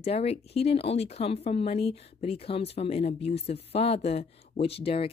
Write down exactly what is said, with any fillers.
Derek, he didn't only come from money, but he comes from an abusive father, which Derek